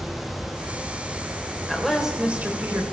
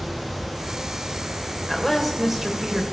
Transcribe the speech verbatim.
At last Mister Peter